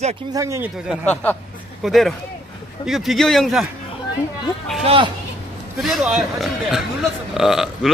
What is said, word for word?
자, 김상영이 도전합니다. 그대로. 이거 비교 영상. 자, 그대로 하시면 돼요. 눌렀어. 눌렀어. 아, 눌렀